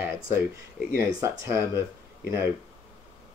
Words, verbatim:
head. So, you know, it's that term of, you know,